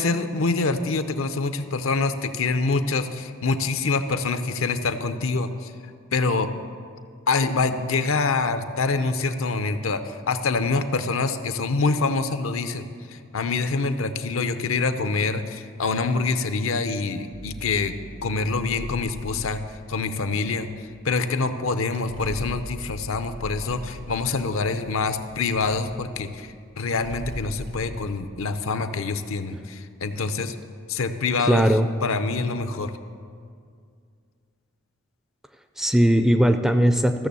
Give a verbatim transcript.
ser muy divertido, te conocen muchas personas, te quieren muchas, muchísimas personas quisieran estar contigo, pero ay, va a llegar tarde en un cierto momento. Hasta las mismas personas que son muy famosas lo dicen. A mí déjenme tranquilo, yo quiero ir a comer a una hamburguesería y, y que comerlo bien con mi esposa, con mi familia. Pero es que no podemos, por eso nos disfrazamos, por eso vamos a lugares más privados, porque realmente que no se puede con la fama que ellos tienen. Entonces, ser privados Claro. para mí es lo mejor. Sí, igual también estás